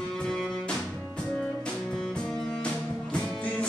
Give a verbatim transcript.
Tutti